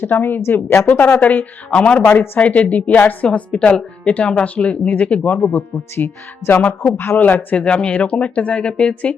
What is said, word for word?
সেটা আমি যে এত তাড়াতাড়ি আমার বাড়ির সাইডে ডিপিআরসি হসপিটাল, এটা আমরা আসলে নিজেকে গর্ববোধ করছি যে আমার খুব ভালো লাগছে যে আমি এরকম একটা জায়গা পেয়েছি।